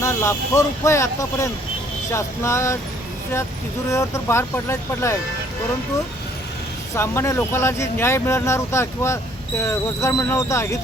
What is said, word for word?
लाखो रुपये आतापर्यंत शासनाच्या तिजोरीवर तर भार पडलाच पडला आहे, परंतु सामान्य लोकांना जे न्याय मिळणार होता किंवा रोजगार मिळणार होता हे